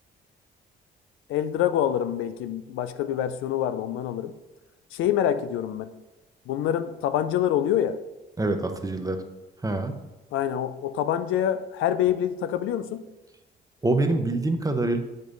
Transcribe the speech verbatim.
Eldrago alırım belki. Başka bir versiyonu vardı, ondan alırım. Şeyi merak ediyorum ben. Bunların tabancaları oluyor ya. Evet, atıcılar. Ha. Aynen o, o tabancaya her Beyblade'i takabiliyor musun? O benim bildiğim kadarıyla